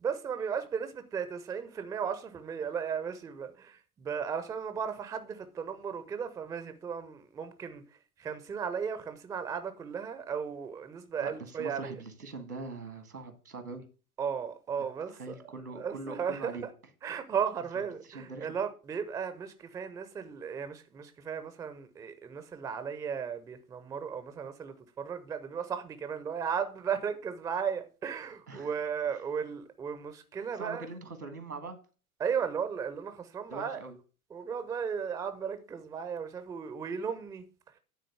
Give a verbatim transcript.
بس ما بيبقاش بنسبة تسعين في المية وعشرة في المية، لا يعني ماشي ب... ب... علشان انا بعرف احد في التنمر وكده، فماشي بتبقى ممكن خمسين عليا وخمسين على القعدة كلها، او نسبة لا اقل بس شوية مسرح عليا. البلاي ستيشن ده صعب صعب أوي. اه اه أنت بس. متخيل كله بس كله كله عليك. اه مسرح البلاي حرفيا. ستيشن ده اللي رخم. هو بيبقى مش كفاية الناس اللي يعني مش مش كفاية مثلا الناس اللي عليا بيتنمروا، او مثلا الناس اللي بتتفرج، لا ده بيبقى صاحبي كمان اللي هو يا عم بقى ركز معايا. و... وال... والمشكلة صاحبك اللي بقى، انتوا خسرانين مع بعض ايوه اللي هو اللي انا خسران ده وحش معاه، أوي. وبيقعد بقى يا عم ركز معايا ومش عارف ويلومني.